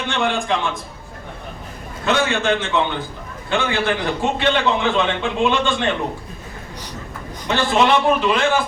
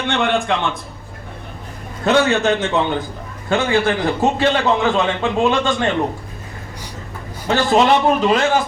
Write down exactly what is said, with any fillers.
बऱ्याच कामाचं खरंच घेता येत नाही काँग्रेसला, खरंच घेता येत नाही. खूप केलंय काँग्रेसवाल्यांनी पण बोलतच नाही लोक. म्हणजे सोलापूर धुळे रस्ता